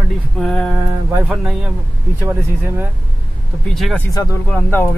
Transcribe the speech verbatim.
Wiper नहीं है पीछे वाले शीशे में, तो पीछे का शीशा बिल्कुल अंधा हो गया।